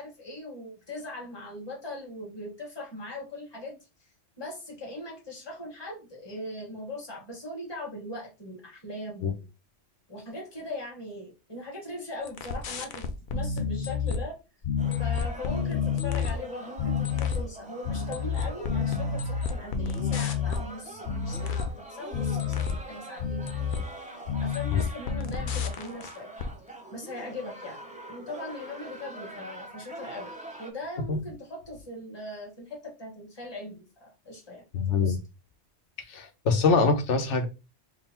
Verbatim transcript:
عارف إيه، وبتزعل مع البطل وبتفرح معاه وكل الحاجات دي، بس كإنّك تشرحه لحد آآ الموضوع صعب، بس هو ليه دعوة بالوقت والأحلام و وحاجات كده يعني يعني حاجات روشة أوي بصراحة إنّها تتمثّل بالشكل ده، ف فممكن تتفرّج عليه برضه، ممكن تدّي له فرصة، هو مش طويل أوي، أنا مش فاكرة بصراحة كان قد إيه، ساعة، ساعة ونُص، مش ساعة، ساعة ونُص مثلًا أو ساعتين حاجة كده. أفلام كريستوفر نولان دايمًا بتبقى طويلة شوية، بس هيعجبك يعني. وطبعًا ليوناردو دي كابريو ف فشاطر أوي، وده ممكن تحطّه في ال في الحتّة بتاعة الخيال العلمي، فقشطة يعني هتتبسط. بس أنا أنا كنت عايز حاجة